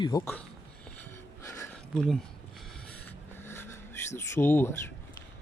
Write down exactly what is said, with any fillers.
yok. Bunun işte soğuğu var.